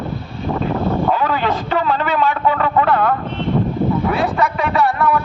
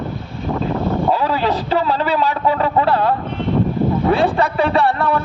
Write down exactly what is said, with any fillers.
ಅವರು ಎಷ್ಟು ಮನವಿ ಮಾಡಿಕೊಂಡ್ರು ಕೂಡ ವೇಸ್ಟ್ ಆಗ್ತೈತೆ ಅನ್ನೋ